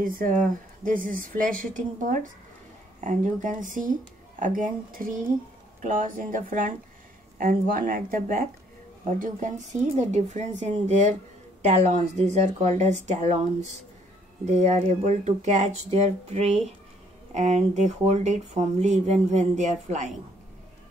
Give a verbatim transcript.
Is uh, this is flesh eating birds, and you can see again three claws in the front and one at the back, but you can see the difference in their talons. These are called as talons. They are able to catch their prey and they hold it firmly even when they are flying.